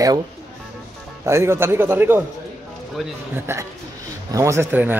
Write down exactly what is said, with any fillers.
Está rico, está rico, está rico. Vamos a estrenar.